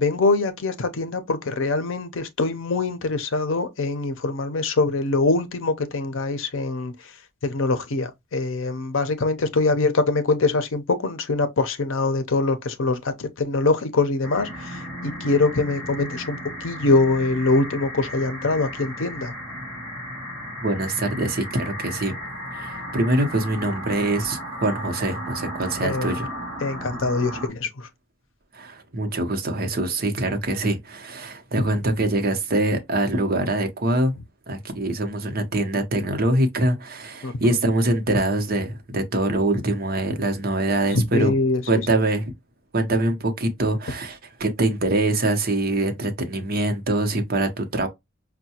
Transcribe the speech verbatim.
Vengo hoy aquí a esta tienda porque realmente estoy muy interesado en informarme sobre lo último que tengáis en tecnología. Eh, básicamente estoy abierto a que me cuentes así un poco. Soy un apasionado de todos los que son los gadgets tecnológicos y demás, y quiero que me comentes un poquillo eh, lo último que os haya entrado aquí en tienda. Buenas tardes, sí, claro que sí. Primero, pues mi nombre es Juan José, no sé cuál sea el Eh, tuyo. Encantado, yo soy Jesús. Mucho gusto, Jesús, sí, claro que sí. Te cuento que llegaste al lugar adecuado. Aquí somos una tienda tecnológica y Ujú. estamos enterados de, de todo lo último de las novedades, pero Sí, sí, sí. cuéntame, cuéntame un poquito qué te interesa, si entretenimiento, si para tu trabajo.